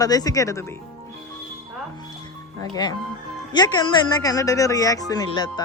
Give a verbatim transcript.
പ്രദേശിക്കരുത് നീ. ഓക്കെ ഇയൊക്കെ എന്താ എന്നെ കണ്ടിട്ടൊരു റിയാക്ഷൻ ഇല്ലത്ത.